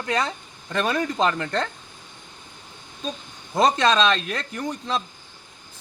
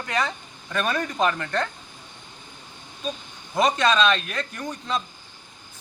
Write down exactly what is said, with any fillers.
पे है, revenue department है, तो हो क्या रहा है ये, क्यों इतना